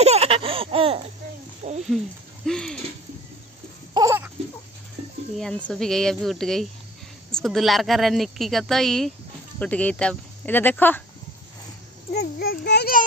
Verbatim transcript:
ये अंशु भी गई, अभी उठ गई। उसको दुलार कर रहा है निक्की का, तो ये उठ गई। तब इधर देखो।